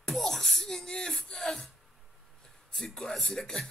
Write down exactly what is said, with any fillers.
porcinier, frère. C'est quoi? C'est la...